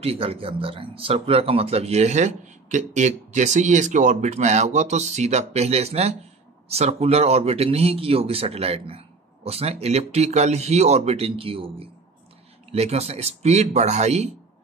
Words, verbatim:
Circular के अंदर है। सर्कुलर का मतलब यह है कि एक जैसे ही इसके ऑर्बिट में आया होगा तो सीधा पहले इसने सर्कुलर ऑर्बिटिंग नहीं की होगी सैटेलाइट ने, उसने इलिप्टिकल ही ऑर्बिटिंग की होगी, लेकिन उसने स्पीड बढ़ाई